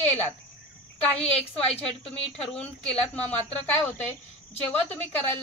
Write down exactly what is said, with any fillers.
केलात, काही x Y Z तुम्ही ठरवून केलात, मग मात्र काय होतंय, जेव्हा तुम्ही करायला